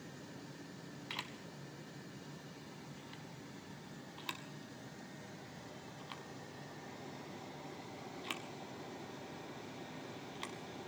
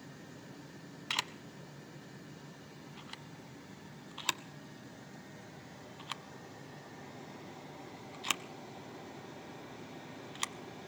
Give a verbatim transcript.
(no speech)